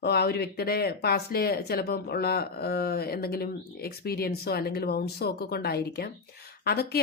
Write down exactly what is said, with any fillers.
ആ ഒരു വ്യക്തിയുടെ പാസ്റ്റിലെ ചിലപ്പം ഉള്ള എന്തെങ്കിലും എക്സ്പീരിയൻസോ അല്ലെങ്കിൽ വൗൺസോ ഒക്കെ കൊണ്ടായിരിക്കാം. അതൊക്കെ